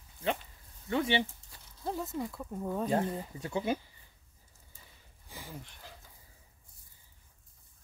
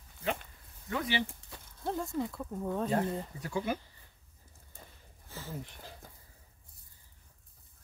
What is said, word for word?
Ja, Lucien. Lass mal gucken, wo er ja. hin will. Willst du gucken? Komisch.